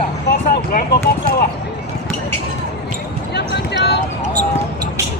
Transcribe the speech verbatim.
幫手兩個幫手啊！一分鐘。